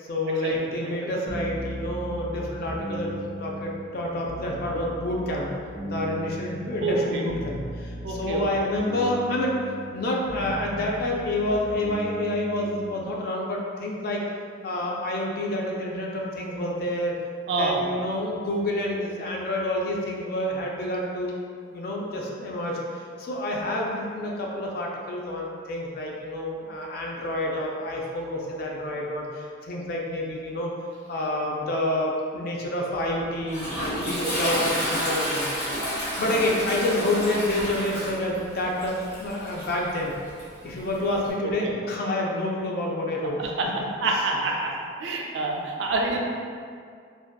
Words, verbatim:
So like they made us write, you know, different articles topic topics as part of boot camp, the initial industry boot camp. Okay, So I okay. remember, I mean, not uh, at that time A was A I A I was was not around, but things like uh, IoT, that is Internet of Things, was there. Then you Ah, know Google and this Android, all these things were had begun to you know just emerge. So I have written a couple of articles on things like you know uh, Android or iPhone versus Android, or things like maybe you know uh, the nature of IoT and these cloud versus Android. But again, I just hope that nature is so that that term uh, uh, back then. If you were to ask me today, I have no clue about what I wrote. uh, I